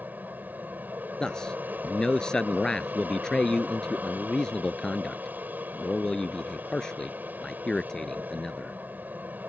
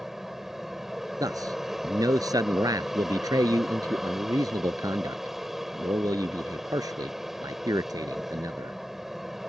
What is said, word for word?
Thus, no sudden wrath will betray you into unreasonable conduct, nor will you behave harshly by irritating another.